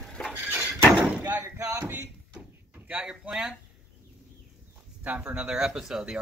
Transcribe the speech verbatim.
Got your coffee? Got your plan? It's time for another episode of the